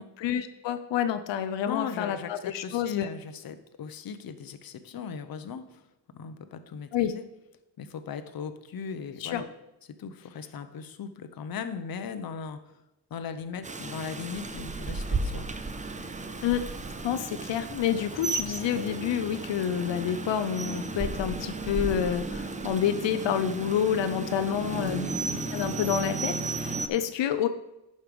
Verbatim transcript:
Plus ouais, ouais, non, tu arrives vraiment à Non, faire j'a la part des j'accepte choses, aussi, heu heu, j'accepte aussi qu'il y ait des exceptions et heureusement, hein, on peut pas tout maîtriser. Oui. Mais il faut pas être obtus et C'est sûr. voilà, c'est tout. Il faut rester un peu souple quand même, mais dans dans la limette dans la limite du du respect de soi. Mmh. Non, c'est clair. Mais du coup, tu disais au début, oui, que, bah, des fois, on peut être un petit peu, heu, embêté par le boulot, là, mentalement, heu, qui nous prenne un peu dans la tête. Est-ce que au